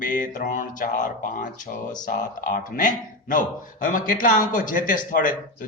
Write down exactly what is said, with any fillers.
બે ત્રણ ચાર પાંચ છ સાત આઠ ને નવ. હવે એમાં કેટલા અંકો જે તે સ્થળે? તો